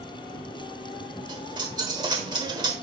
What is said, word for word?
(no speech)